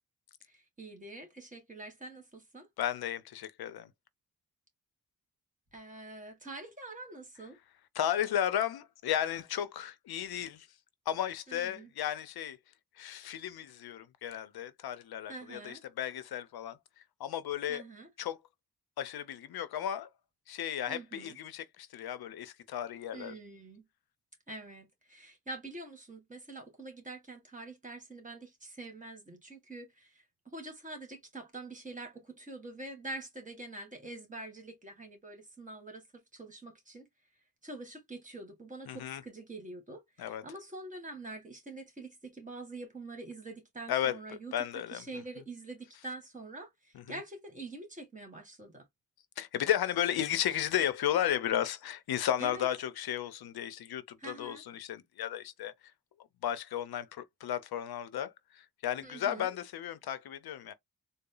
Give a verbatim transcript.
İyidir, teşekkürler. Sen nasılsın? Ben de iyiyim, teşekkür ederim. Eee, tarihle aran nasıl? Tarihle aram, yani, çok iyi değil ama, Hı işte, hı. yani, şey, film izliyorum genelde tarihle Hı alakalı ya da, hı. işte, belgesel falan ama Hı böyle hı. çok aşırı bilgim yok ama şey ya, Hı hep bir hı. ilgimi çekmiştir ya böyle eski tarihi yerler. Hımm. Evet. Ya, biliyor musun, mesela okula giderken tarih dersini ben de hiç sevmezdim. Çünkü hoca sadece kitaptan bir şeyler okutuyordu ve derste de genelde ezbercilikle, hani, böyle sınavlara sırf çalışmak için çalışıp geçiyorduk. Bu bana Hı çok hı. sıkıcı geliyordu. Evet. Ama son dönemlerde, işte, Netflix'teki bazı yapımları izledikten Evet, sonra, b ben de YouTube'daki öyle. Hı şeyleri hı. izledikten sonra Hı hı. gerçekten ilgimi çekmeye başladı. E, bir de, hani, böyle ilgi çekici de yapıyorlar ya biraz. İnsanlar daha Evet. çok şey olsun diye, işte, Hı YouTube'da da hı. olsun, işte, ya da, işte, başka online pro platformlarda. Yani Hı güzel, ben hı. de seviyorum, takip ediyorum ya.